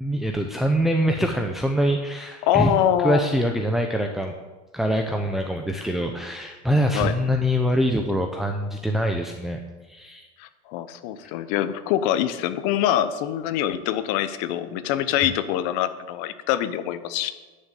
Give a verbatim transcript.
にえっと、さんねんめとかでそんなに詳しいわけじゃないからか、からかもなのかもですけど、まだそはい。んなに悪いところは感じてないですね。あ、そうっすよね。いや、福岡いいっすよね。僕もまあ、そんなには行ったことないですけど、めちゃめちゃいいところだなってのは行くたびに思いますし。